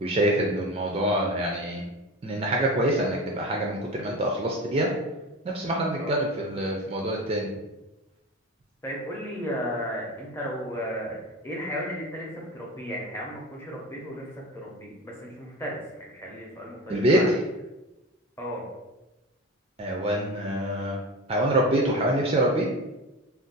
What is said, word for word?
وشايف إن الموضوع يعني إن حاجة كويسة إنك تبقى حاجة من كتر ما أنت أخلصت بيها، نفس ما إحنا بنتكلم اه. في ال- في الموضوع التاني. طيب قول لي، آه، انت لو آه، ايه الحيوان اللي انت نفسك تربيه؟ يعني حيوان ما تكونش ربيته ونفسك تربيه، بس مش مفترس، يعني خلي سؤال في مفترس البيت. شوية. اه. حيوان آه، حيوان ربيته وحيوان نفسي أربيه.